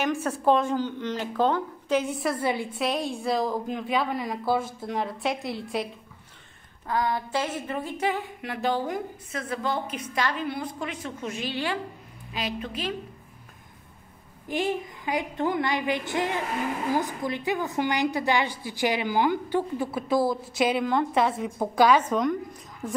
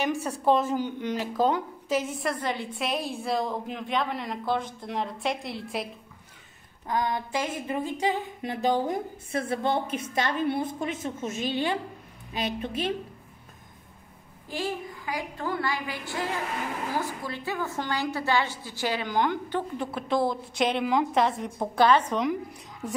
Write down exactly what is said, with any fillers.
с кожно млеко. Тези са за лице и за обновяване на кожата на ръцете и лицето. А, тези другите надолу са за болки в стави, мускули, сухожилия. Ето ги. И ето най-вече мускулите. В момента даже тече ремонт. Тук, докато тече ремонт, аз ви показвам.